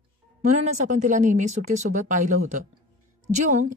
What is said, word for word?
म्हणूनच आपण तिला नेहमी सुटकेसोबत पाहिलं होतं. जिओंग